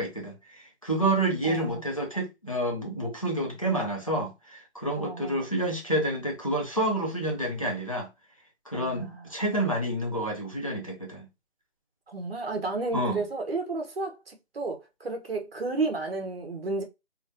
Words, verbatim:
있거든. 그거를 이해를 어. 못해서 캐 어 못 못 푸는 경우도 꽤 많아서 그런 것들을 어. 훈련시켜야 되는데 그건 수학으로 훈련되는 게 아니라 그런 아. 책을 많이 읽는 거 가지고 훈련이 되거든. 정말? 아 나는 어. 그래서 일부러 수학책도 그렇게 글이 많은 문제